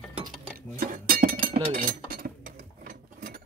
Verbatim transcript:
เลิกเลย